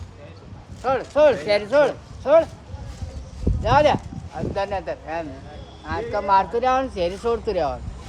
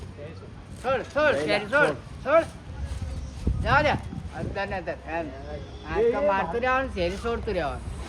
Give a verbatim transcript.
sir sir શેરી sir sir જા જા અંદર ને અંદર એમ આ તો મારતું રહેવાનું શેરી છોડતું રહેવાનું